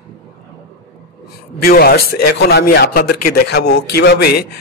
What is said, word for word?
viewers, এখন আমি আপনাদেরকে দেখাবো কিভাবে